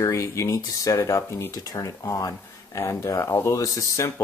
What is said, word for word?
You need to set it up, you need to turn it on, and uh, although this is simple,